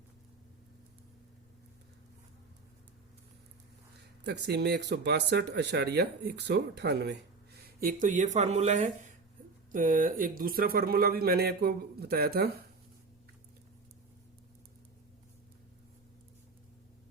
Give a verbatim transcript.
तकसीम एक सौ बासठ अशारिया एक सौ अठानवे। एक तो ये फार्मूला है, एक दूसरा फार्मूला भी मैंने आपको बताया था,